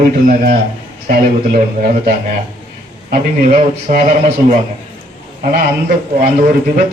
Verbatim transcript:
போயிட்டு இருந்தாங்க, சாலை விபத்தில் இறந்துட்டாங்க அப்படின்னு ஏதோ சாதாரணமாக சொல்லுவாங்க. ஆனால் அந்த அந்த ஒரு விபத்து